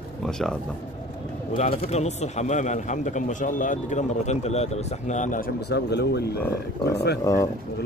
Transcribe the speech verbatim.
ما شاء الله. وده على فكره نص الحمام، يعني الحمام ده كان ما شاء الله قد كده مرتين ثلاثه، بس احنا يعني عشان بسبب غلو الكلفه. اه